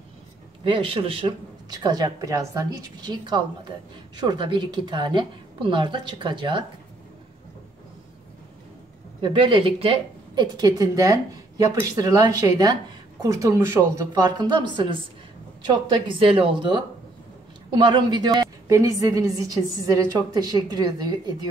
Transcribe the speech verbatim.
Ve ışıl ışıl çıkacak birazdan. Hiçbir şey kalmadı. Şurada bir iki tane. Bunlar da çıkacak. Ve böylelikle etiketinden, yapıştırılan şeyden kurtulmuş olduk. Farkında mısınız? Çok da güzel oldu. Umarım video beni izlediğiniz için sizlere çok teşekkür ediyorum.